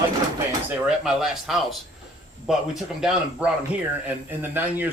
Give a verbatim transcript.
Vikings fans. They were at my last house, but we took them down and brought them here. And in the nine years